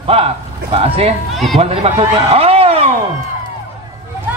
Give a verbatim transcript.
Pak, Pak Aceh, ituan tadi maksudnya. Oh!